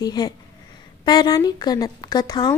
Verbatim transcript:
है। पौराणिक कथाओं